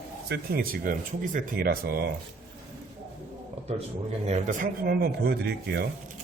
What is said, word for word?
세팅이 지금 초기 세팅이라서 어떨지 모르겠네요. 일단 상품 한번 보여드릴게요.